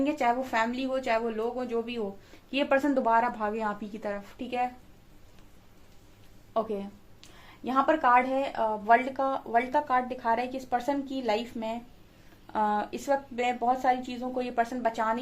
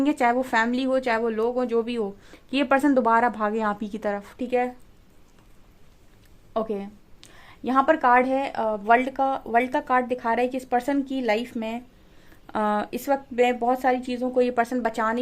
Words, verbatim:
चाहे वो फैमिली हो, चाहे वो लोग हो, जो भी हो, कि ये पर्सन दोबारा भागे आप ही की तरफ। ठीक है, ओके। यहाँ पर कार्ड है वर्ल्ड का। वर्ल्ड का कार्ड दिखा रहा है कि इस पर्सन की लाइफ में आ, इस वक्त में बहुत सारी चीजों को ये पर्सन बचाने